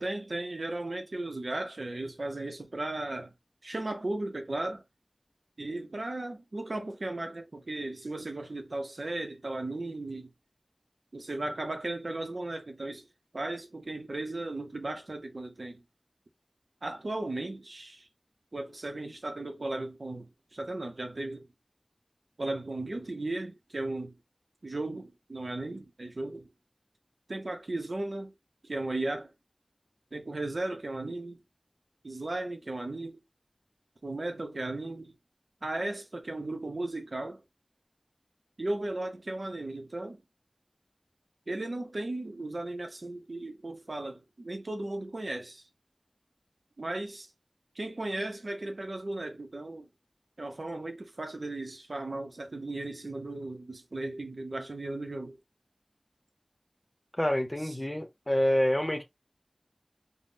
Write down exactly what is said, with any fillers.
Tem, tem. Geralmente os gacha, eles fazem isso para chamar público, é claro, e para lucrar um pouquinho a mais, né? Porque se você gosta de tal série, tal anime, você vai acabar querendo pegar os bonecos. Então isso faz com que a empresa lucre bastante quando tem. Atualmente, o Epic Seven está tendo collab com. Está tendo, não, já teve collab com Guilty Gear, que é um jogo, não é anime, é jogo. Tem com a Kizuna, que é uma I A. Tem com ReZero, que é um anime. Slime, que é um anime. Com Metal, que é anime. A aespa, que é um grupo musical. E Overlord, que é um anime. Então, ele não tem os animes assim que o povo fala. Nem todo mundo conhece. Mas quem conhece vai querer pegar os bonecos. Então, é uma forma muito fácil deles farmar um certo dinheiro em cima do, dos players que gastam dinheiro no jogo. Cara, entendi. É, realmente,